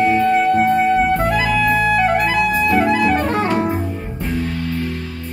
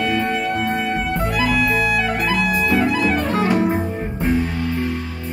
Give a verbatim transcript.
(no speech)